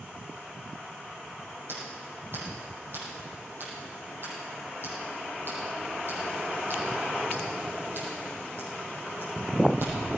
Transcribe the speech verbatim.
(no speech)